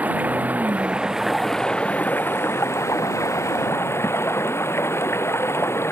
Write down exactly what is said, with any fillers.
(no speech)